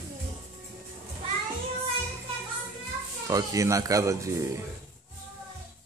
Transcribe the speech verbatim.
Tô aqui na casa de